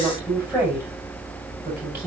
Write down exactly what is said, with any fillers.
Not to be afraid. Looking